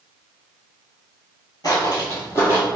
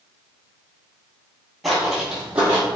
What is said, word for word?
(no speech)